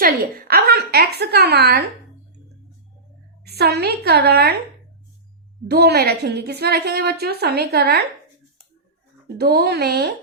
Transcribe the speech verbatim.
चलिए अब हम x का मान समीकरण दो में रखेंगे। किसमें रखेंगे बच्चों? समीकरण दो में